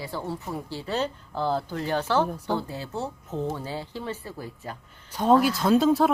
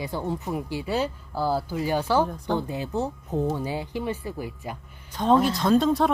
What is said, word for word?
그래서 온풍기를 어, 돌려서, 돌려서 또 내부 보온에 힘을 쓰고 있죠. 저기 아. 전등처럼